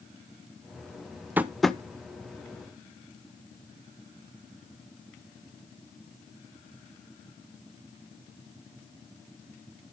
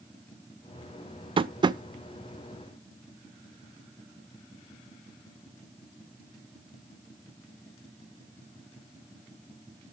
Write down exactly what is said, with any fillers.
(no speech)